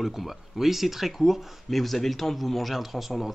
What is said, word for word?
le combat. Vous voyez, c'est très court, mais vous avez le temps de vous manger un transcendant.